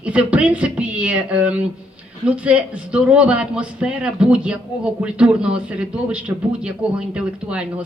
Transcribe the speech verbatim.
І це, в принципі, ем, ну, це здорова атмосфера будь-якого культурного середовища, будь-якого інтелектуального